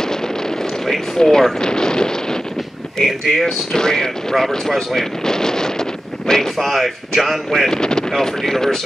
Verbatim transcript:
Lane four, Andeas Duran, Roberts Wesleyan. Lane five, John Wendt, Alfred University.